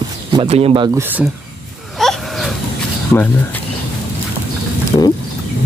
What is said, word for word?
Batunya bagus. Mana? Hmm?